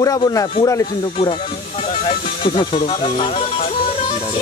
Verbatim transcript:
पूरा बोलना है, पूरा लेकिन दो पूरा, कुछ मत छोड़ो।